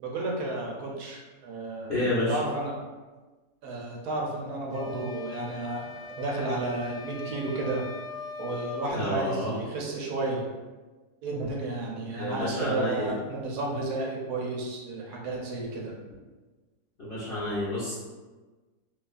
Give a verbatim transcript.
بقول لك يا كوتش، ايه يا آه، باشا. تعرف انا آه، تعرف ان انا برضو يعني داخل على مية كيلو كده، والواحد عايز اه يخس شوية. ايه الدنيا؟ يعني يا عايز باشا كده عينيا. نظام غذائي كويس، حاجات زي كده. يا باشا عينيا بص.